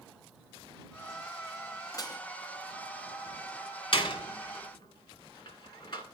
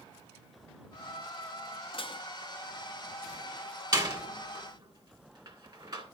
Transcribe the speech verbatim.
(no speech)